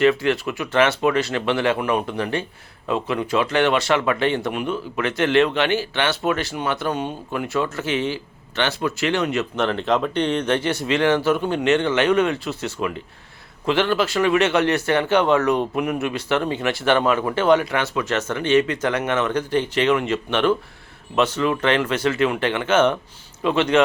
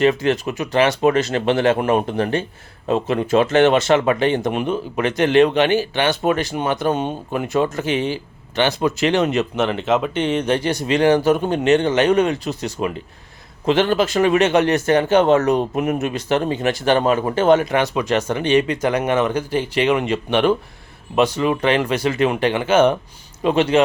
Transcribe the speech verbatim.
Safety తెచ్చుకోవచ్చు. Transportation ఇబ్బంది లేకుండా ఉంటుందండి. కొన్ని చోట్ల ఏదో వర్షాలు పడ్డాయి ఇంతకుముందు, ఇప్పుడైతే లేవు, కానీ ట్రాన్స్పోర్టేషన్ మాత్రం కొన్ని చోట్లకి ట్రాన్స్పోర్ట్ చేయలేమని చెప్తున్నారండి. కాబట్టి దయచేసి వీలైనంత వరకు మీరు నేరుగా లైవ్లో వెళ్ళి చూసి తీసుకోండి. కుదరని పక్షంలో వీడియో కాల్ చేస్తే కనుక వాళ్ళు పుణ్యం చూపిస్తారు. మీకు నచ్చిన ధర మాడుకుంటే వాళ్ళు ట్రాన్స్పోర్ట్ చేస్తారండి. ఏపీ తెలంగాణ వరకు అయితే చేయగలని చెప్తున్నారు. బస్సులు ట్రైన్ ఫెసిలిటీ ఉంటే కనుక కొద్దిగా